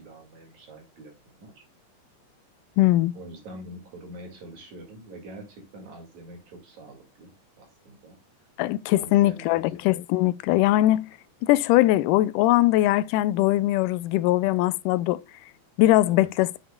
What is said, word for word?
almaya müsait bir yapım var. Hımm. O yüzden bunu korumaya çalışıyorum ve gerçekten az yemek çok sağlıklı aslında. Eee, kesinlikle Tavsiyen öyle, edilebilir. kesinlikle. Yani, bir de şöyle, o o anda yerken doymuyoruz gibi oluyor ama aslında do biraz beklesek